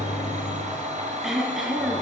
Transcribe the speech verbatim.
(no speech)